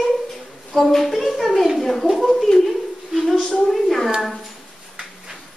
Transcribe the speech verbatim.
completamente al combustible y no sobre nada.